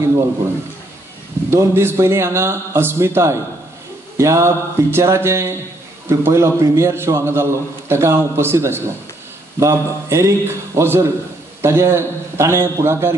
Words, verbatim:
Involve करून दोन दीस पयलीं हांगा अस्मिताय ह्या पिक्चराचे पयलो प्रिमियर शो हांगा जाल्लो ताका हांव उपस्थित आशिल्लो. बाब एरिक ओझर ताजे ताणें पुढाकार